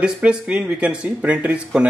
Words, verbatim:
Display screen we can see printer is connected.